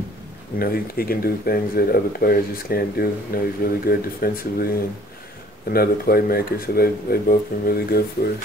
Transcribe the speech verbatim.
You know, he, he can do things that other players just can't do. You know, he's really good defensively and another playmaker, so they, they both been really good for us.